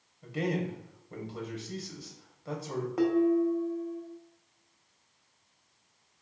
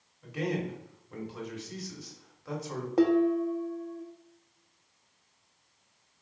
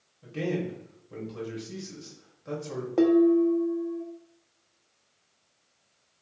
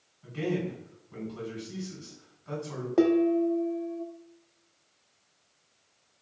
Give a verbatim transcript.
Again, when pleasure ceases, that sort of